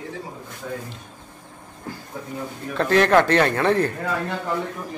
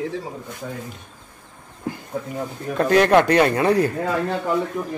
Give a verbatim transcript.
ਇਹਦੇ ਮਗਰ ਕੱਟਾ ਹੈ ਜੀ ਕੱਟੀਆਂ ਕੁੱਟੀਆਂ ਕੱਟੀਆਂ ਘੱਟ ਹੀ ਆਈਆਂ ਨਾ ਜੀ ਇਹ ਆਈਆਂ ਕੱਲ ਝੋਟੀਆਂ